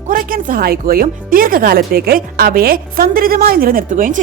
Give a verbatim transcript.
കുറയ്ക്കാൻ സഹായിക്കുകയും ദീർഘകാലത്തേക്ക് അവയെ സന്തുലിതമായി നിലനിർത്തുകയും ചെയ്യും.